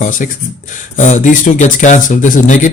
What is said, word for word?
cos x. Uh, these two gets cancelled. This is negative